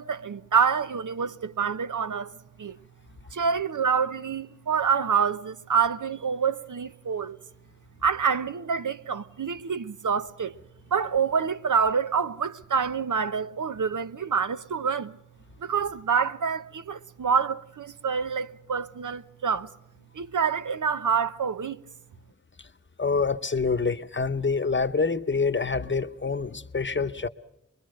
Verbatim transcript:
The entire universe depended on our speed, cheering loudly for our houses, arguing over sleep folds, and ending the day completely exhausted but overly proud of which tiny medal or ribbon we managed to win. Because back then, even small victories felt like personal trumps we carried in our heart for weeks. Oh, absolutely. And the library period had their own special charm.